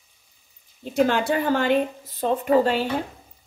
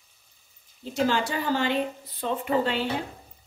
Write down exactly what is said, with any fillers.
ये टमाटर हमारे सॉफ्ट हो गए हैं।